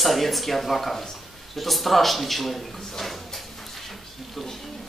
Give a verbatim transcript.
советский адвокат. Это страшный человек. Это